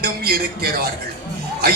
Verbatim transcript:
இருக்கிறார்கள்.